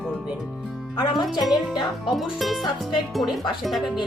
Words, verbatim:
করবেন আর আমার চ্যানেলটা অবশ্যই সাবস্ক্রাইব করে পাশে থাকা বেল